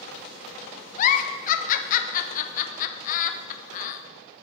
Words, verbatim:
(no speech)